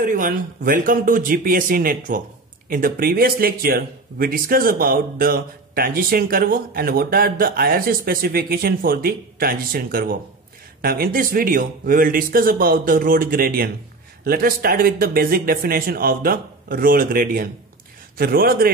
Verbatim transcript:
Everyone, welcome to G P S C Network. In the previous lecture, we discussed about the transition curve and what are the I R C specification for the transition curve. Now in this video, we will discuss about the road gradient. Let us start with the basic definition of the road gradient. The road gradient